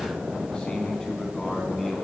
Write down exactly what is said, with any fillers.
seeming to regard meal